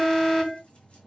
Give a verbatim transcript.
(no speech)